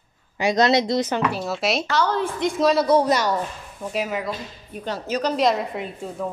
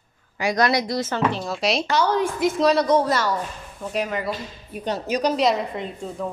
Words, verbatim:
I'm gonna do something, okay? How is this gonna go now? Okay, Marco, you can you can be a referee too. Don't